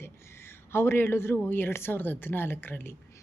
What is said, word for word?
ಅವ್ರು ಹೇಳಿದ್ರು ಎರಡು ಸಾವಿರದ ಹದಿನಾಲ್ಕರಲ್ಲಿ